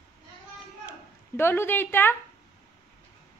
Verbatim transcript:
डोलू दे इता